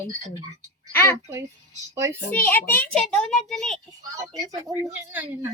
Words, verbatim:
Ah, pay attention. Una, dali. Attention. Una.